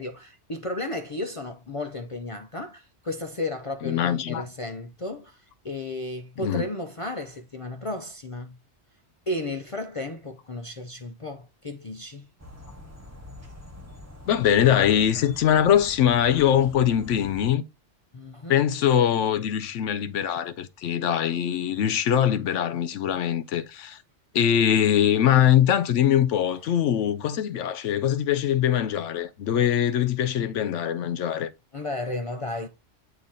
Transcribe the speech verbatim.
Io il problema è che io sono molto impegnata, questa sera proprio non me la Immagino. sento e Mh. potremmo fare settimana prossima e nel frattempo conoscerci un po'. Che dici? Va bene, dai, settimana prossima io ho un po' di impegni, Mhm. penso di riuscirmi a liberare per te, dai, riuscirò a liberarmi sicuramente. E... Ma intanto dimmi un po', tu cosa ti piace? Cosa ti piacerebbe mangiare? Dove, dove ti piacerebbe andare a mangiare? Beh, Remo, dai.